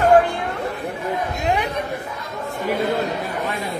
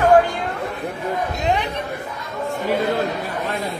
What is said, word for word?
How are you? Good, good. Good?